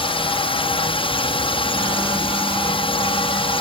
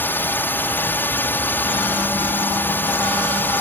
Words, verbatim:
(no speech)